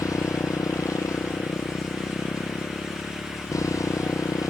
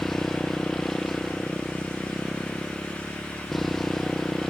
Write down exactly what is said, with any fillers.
(no speech)